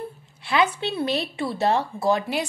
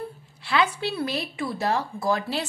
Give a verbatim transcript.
has been made to the goddess